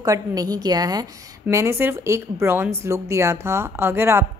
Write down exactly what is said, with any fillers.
Cut नहीं किया है, मैंने सिर्फ एक ब्रॉन्ज लुक दिया था। अगर आप